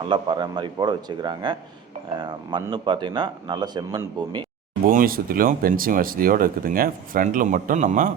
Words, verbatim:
நல்லா பராமரிப்போடு வச்சுக்கிறாங்க. மண் பார்த்திங்கன்னா நல்ல செம்மண் பூமி. பூமி சுற்றிலும் பென்சிங் வசதியோடு இருக்குதுங்க. ஃப்ரண்டில் மட்டும் நம்ம